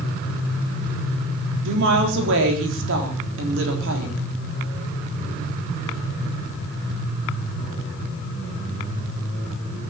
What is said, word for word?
Two miles away, he stopped and lit a pipe.